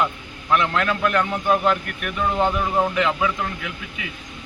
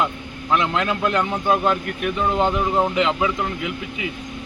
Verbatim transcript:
మన మైనంపల్లి హనుమంతరావు గారికి చేదోడు వాదోడుగా ఉండే అభ్యర్థులను గెలిపించి